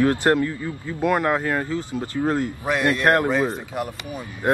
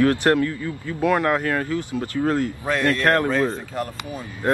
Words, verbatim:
You would tell me you, you you born out here in Houston, but you really right, in yeah, Cali raised with it. in California.